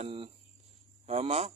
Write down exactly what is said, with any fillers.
Hama